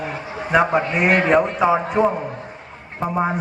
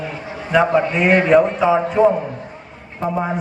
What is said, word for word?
ณ บัดนี้เดี๋ยวตอนช่วงประมาณ